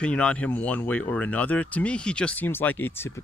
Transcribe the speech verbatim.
opinion on him one way or another. To me, he just seems like a typical